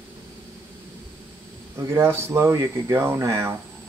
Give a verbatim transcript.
Look at how slow you could go now.